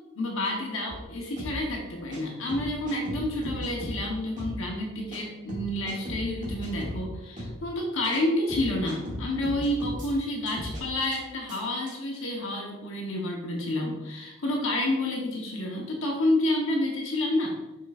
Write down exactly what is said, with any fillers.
বা বাদই দাও, এসি ছাড়াই থাকতে পারি না। আমরা যখন একদম ছোটবেলায় ছিলাম, যখন গ্রামের দিকে লাইফস্টাইল যদি তুমি দেখো, তখন তো কারেন্টই ছিল না। আমরা ওই কখন সেই গাছপালায় একটা হাওয়া আসবে সেই হাওয়ার উপরে নির্ভর করেছিলাম। কোনো কারেন্ট বলে কিছু ছিল না। তো তখন কি আমরা বেঁচে ছিলাম না?